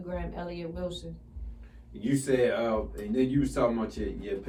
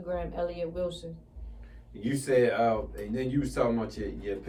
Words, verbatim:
Graham Elliott Wilson. You said, uh, and then you was talking about your, your